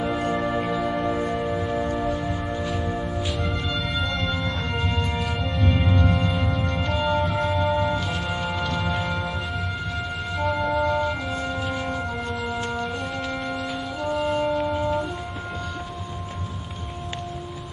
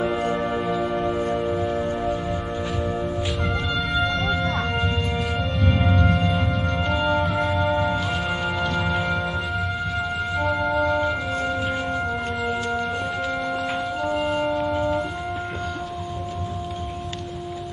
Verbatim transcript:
(no speech)